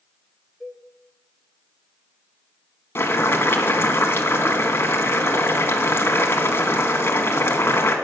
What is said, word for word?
(no speech)